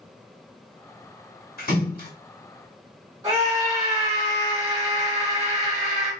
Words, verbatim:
(no speech)